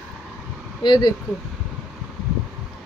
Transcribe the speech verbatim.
ये देखो